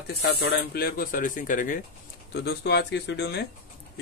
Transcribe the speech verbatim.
साथ थोड़ा एम्पलीफायर को सर्विसिंग करेंगे। तो दोस्तों आज की इस वीडियो में